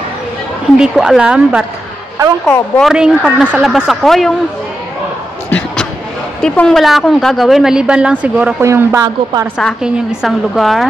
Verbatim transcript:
Hindi ko alam, but ewan ko, boring pag nasa labas ako, yung tipong wala akong gagawin, maliban lang siguro ko yung bago para sa akin yung isang lugar.